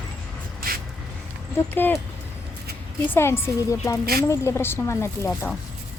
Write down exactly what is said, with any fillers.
ഇതൊക്കെ ഈ സാൻസീവിയ പ്ലാന്റിനൊന്നും വലിയ പ്രശ്നം വന്നിട്ടില്ല കേട്ടോ.